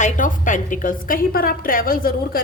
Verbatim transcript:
night of pentacles, कहीं पर आप ट्रैवल जरूर